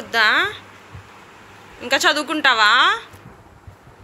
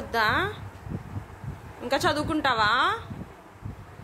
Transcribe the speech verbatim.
ఇంకా చదువుకుంటావా?